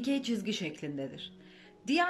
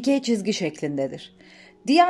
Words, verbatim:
dikey çizgi şeklindedir. Diğer